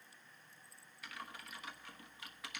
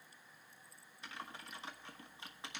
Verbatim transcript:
(no speech)